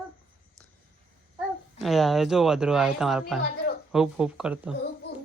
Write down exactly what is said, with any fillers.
એ જો વધરો આવે તમારા પાસે હૂપ હૂપ કરતો.